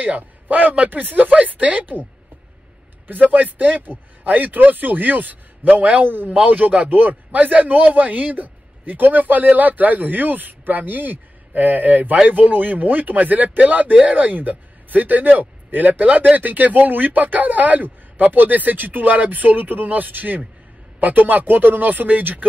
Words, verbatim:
Mas precisa faz tempo. Precisa faz tempo. Aí trouxe o Rios, não é um mau jogador, mas é novo ainda. E como eu falei lá atrás, o Rios, pra mim, é, é, vai evoluir muito, mas ele é peladeiro ainda. Você entendeu? Ele é peladeiro, tem que evoluir pra caralho, pra poder ser titular absoluto do nosso time. Pra tomar conta do nosso meio de campo.